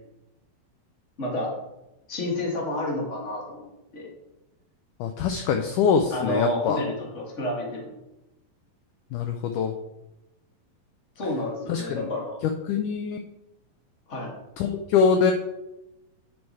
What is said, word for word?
また新鮮さもあるのかなと思って、あ、確かにそうっすね、やっあの、ホテルぱ。とかと比べても。なるほど。そうなんですよね。確かに、だから、逆に、はい。東京で